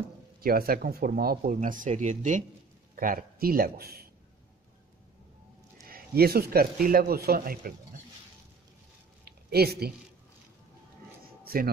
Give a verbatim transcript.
que va a estar conformado por una serie de cartílagos. Y esos cartílagos son, ay, perdón, este se